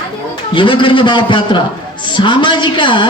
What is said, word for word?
ಯುವಕರದು ಬಹಳ ಪಾತ್ರ. ಸಾಮಾಜಿಕ